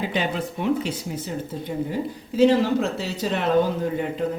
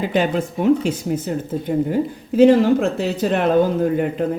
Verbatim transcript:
Table spoon കിസ്മിസ് എടുത്തിട്ടുണ്ട്. ഇതിനൊന്നും പ്രത്യേകിച്ച് ഒരു അളവൊന്നുമില്ല കേട്ടോ.